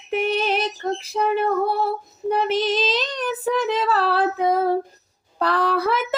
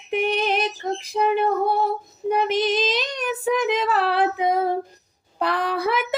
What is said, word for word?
ते क्षण हो नवी सर्वात पाहत